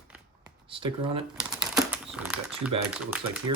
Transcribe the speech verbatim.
sticker on it. So we've got two bags, it looks like here.